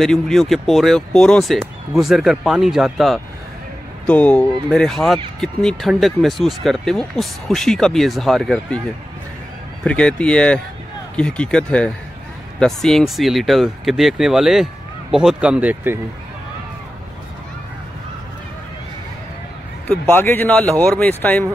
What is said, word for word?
मेरी उंगलियों के पोरे पोरों से गुजर कर पानी जाता तो मेरे हाथ कितनी ठंडक महसूस करते, वो उस खुशी का भी इजहार करती है। फिर कहती है कि हकीकत है द सीइंग सी लिटल, कि देखने वाले बहुत कम देखते हैं। तो बागे जनाल लाहौर में इस टाइम